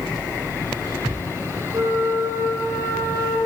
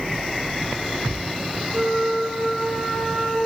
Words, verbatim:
(no speech)